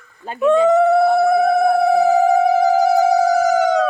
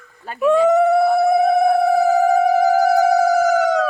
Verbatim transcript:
Lagi din.